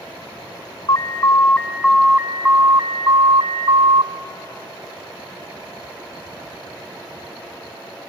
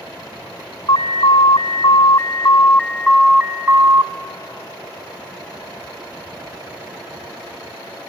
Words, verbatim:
(no speech)